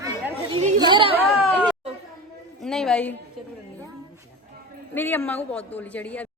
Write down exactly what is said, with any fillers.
नहीं भाई मेरी अम्मा को बहुत गोली चढ़ी है।